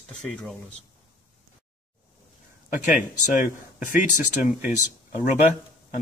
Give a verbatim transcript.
the feed rollers. Okay, so the feed system is a rubber